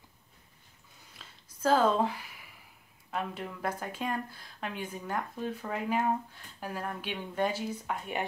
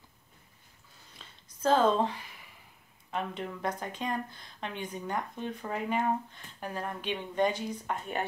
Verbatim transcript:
So I'm doing the best I can. I'm using that food for right now, and then I'm giving veggies. I, I